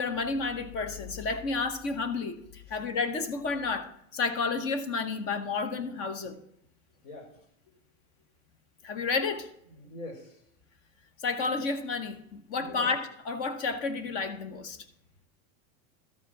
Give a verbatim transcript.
you're a money-minded person. So let me ask you humbly, have you read this book or not? Psychology of Money by Morgan Housel. Yeah. Have you read it? Yes. Psychology of Money. What part or what chapter did you like the most?